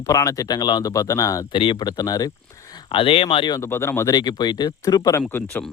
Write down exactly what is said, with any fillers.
சூப்பரான திட்டங்களை வந்து பார்த்தோன்னா தெரியப்படுத்தினார். அதே மாதிரி வந்து பார்த்தோன்னா மதுரைக்கு போயிட்டு திருப்பரங்குன்றம்